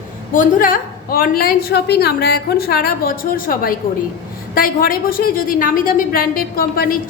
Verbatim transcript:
বন্ধুরা, online shopping আমরা এখন সারা বছর সবাই করি, তাই ঘরে বসেই যদি নামি দামি ব্র্যান্ডেড কোম্পানির